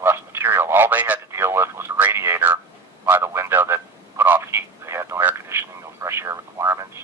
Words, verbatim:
less material. All they had to deal with was a radiator by the window that put off heat. They had no air conditioning, no fresh air requirements.